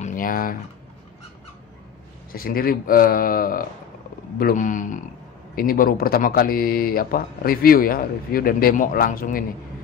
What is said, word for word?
Saya sendiri uh, belum, ini baru pertama kali apa review ya, review dan demo langsung ini.